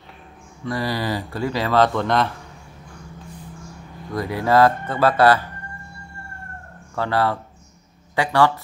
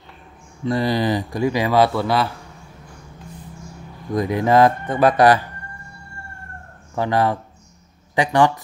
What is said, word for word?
Này, clip này mà Tuấn à, gửi đến các bác à, con uh, Technot